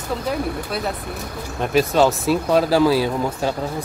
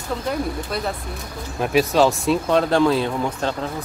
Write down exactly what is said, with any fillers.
Estamos dormindo, depois das cinco. Mas pessoal, cinco horas da manhã, vou mostrar pra vocês.